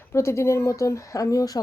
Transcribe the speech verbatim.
প্রতিদিনের মতন আমিও